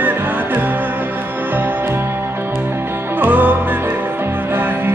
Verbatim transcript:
(no speech)